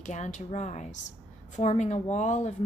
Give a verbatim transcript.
began to rise, forming a wall of